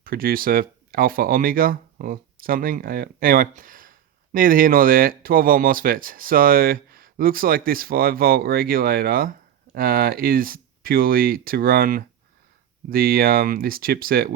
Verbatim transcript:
producer Alpha Omega or something. Uh, anyway, neither here nor there. twelve volt MOSFETs. So looks like this five volt regulator uh, is purely to run the um, this chipset